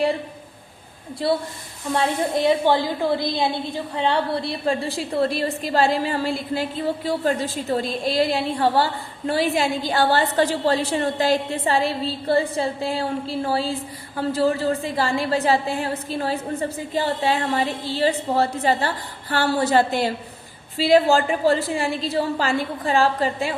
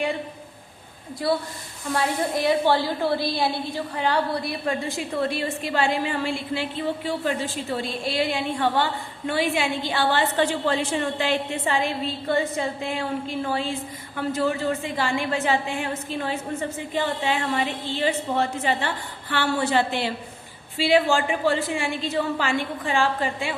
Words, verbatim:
Air जो हमारी जो एयर पॉल्यूट हो रही है यानी कि जो ख़राब हो रही है, प्रदूषित हो रही है, उसके बारे में हमें लिखना है कि वो क्यों प्रदूषित हो रही है। एयर यानी हवा, नॉइज़ यानी कि आवाज़ का जो पॉल्यूशन होता है, इतने सारे व्हीकल्स चलते हैं उनकी नॉइज़, हम ज़ोर ज़ोर से गाने बजाते हैं उसकी नॉइज़, उन सब से क्या होता है हमारे ईयर्स बहुत ही ज़्यादा हार्म हो जाते हैं। फिर है वाटर पॉल्यूशन यानी कि जो हम पानी को ख़राब करते हैं